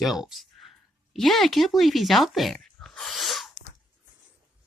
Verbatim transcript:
Delves. Yeah, I can't believe he's out there.